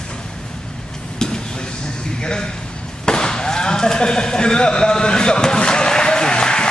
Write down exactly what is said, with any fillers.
Place your hands together. Now, give it up. Loud as you go.